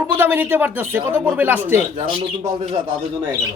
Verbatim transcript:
আমি নিতে পারতেছি কত পড়বে লাস্টে? যারা নতুন পালতে চায় তাদের জন্য এক হাজার।